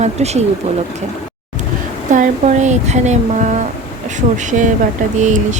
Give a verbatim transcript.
মাত্র সেই উপলক্ষে। তারপরে এখানে মা সর্ষে বাটা দিয়ে ইলিশ